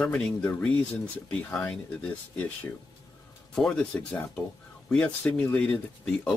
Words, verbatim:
determining the reasons behind this issue. For this example, we have simulated the